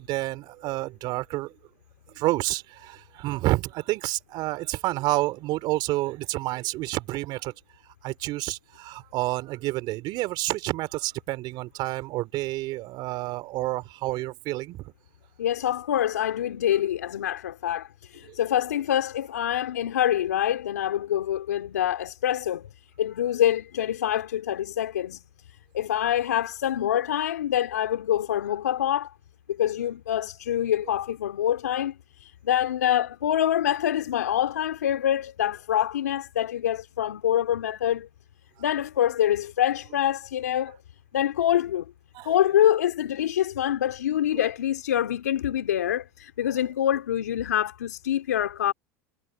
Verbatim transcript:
than a darker rose. Hmm. I think uh, it's fun how mood also determines which brew method I choose on a given day. Do you ever switch methods depending on time or day uh, or how you're feeling? Yes, of course. I do it daily, as a matter of fact. So first thing first, if I am in hurry, right, then I would go wi- with the espresso. It brews in twenty-five to thirty seconds. If I have some more time, then I would go for mocha pot because you uh, stew your coffee for more time. Then uh, pour over method is my all-time favorite. That frothiness that you get from pour over method. Then, of course, there is French press, you know. Then cold brew. Cold brew is the delicious one, but you need at least your weekend to be there because in cold brew, you'll have to steep your coffee